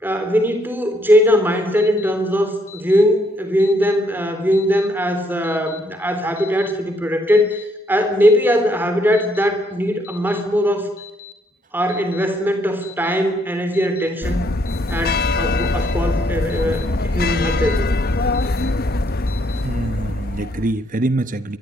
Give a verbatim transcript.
uh, we need to change our mindset in terms of viewing viewing them uh, viewing them as uh, as habitats to be protected, uh, maybe as habitats that need a much more of our investment of time, energy, and attention, and of, of course, uh, uh, human health as well. Hmm, agree, very much agree.